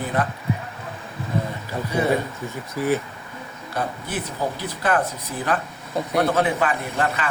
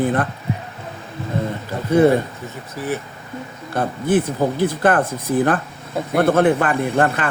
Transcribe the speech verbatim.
นี่นะเออก็คือสี่สิบสี่กับยี่สิบหกยี่สิบเก้าสิบสี่เนาะมันต้องก็เรียกบ้านนี่ร้านค้า